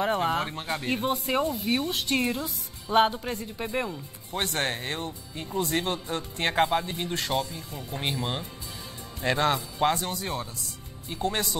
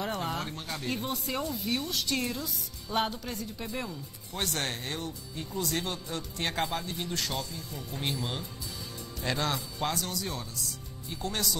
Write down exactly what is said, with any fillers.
lá e você ouviu os tiros lá do presídio P B um. Pois é, eu, inclusive, eu, eu tinha acabado de vir do shopping com, com minha irmã, era quase onze horas, e começou